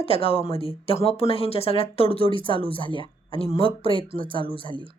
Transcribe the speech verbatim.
त्या गावामध्ये तेव्हा पुन्हा ह्यांच्या सगळ्या तडजोडी चालू झाल्या आणि मग प्रयत्न चालू झाले.